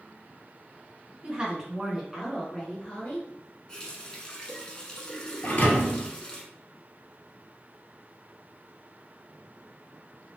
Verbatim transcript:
You haven't worn it out already, Polly?